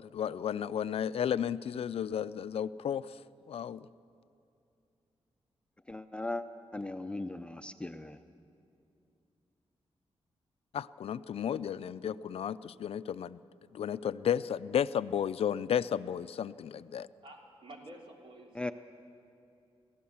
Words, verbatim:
wana, wana element hizo hizo za, za, za uprof au kina nani au mimi ndo nawasikia wewe? Ah, kuna mtu mmoja aliniambia kuna watu sijui wanaitwa wanaitwa Desa Desa boys or Desa boys something like that. Ah, Madesa boys. Eh.